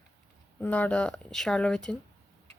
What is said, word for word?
Bunlar da Charlovette'in.